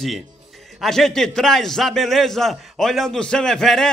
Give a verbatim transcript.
A gente traz a beleza olhando o seu Everest.